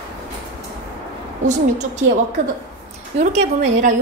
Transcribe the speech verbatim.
오십육 쪽 뒤에 워크, 요렇게 보면 얘들아